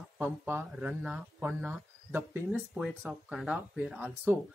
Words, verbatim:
Pampa, Ranna, Panna, the famous poets of Kannada were also